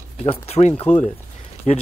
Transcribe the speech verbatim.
because three included.